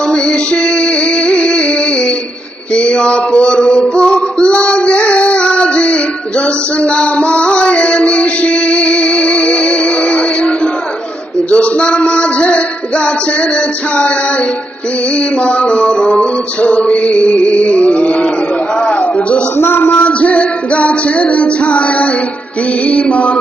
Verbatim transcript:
মিশি কি অপরূপ লাগে আজি জ্যোৎস্নাময় নিশি। জ্যোৎস্নার মাঝে গাছের ছায়ায় কি মনোরম ছবি। জ্যোৎস্না মাঝে গাছের ছায়ায় কি